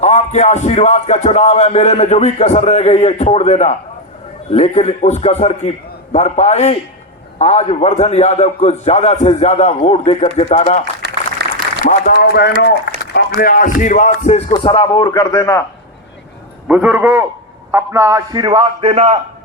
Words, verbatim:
आपके आशीर्वाद का चुनाव है, मेरे में जो भी कसर रह गई है छोड़ देना, लेकिन उस कसर की भरपाई आज वर्धन यादव को ज्यादा से ज्यादा वोट देकर जिताना। माताओं बहनों, अपने आशीर्वाद से इसको सराबोर कर देना। बुजुर्गों, अपना आशीर्वाद देना।